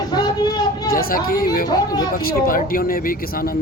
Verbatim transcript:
जैसा कि विपक्ष की पार्टियों ने भी किसान